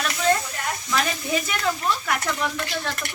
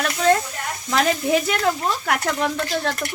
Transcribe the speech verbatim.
ভালো করে মানে ভেজে নেবো কাঁচা গন্ধটা যত